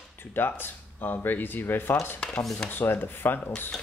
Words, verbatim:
two dots. Uh, very easy, very fast. Pump is also at the front also.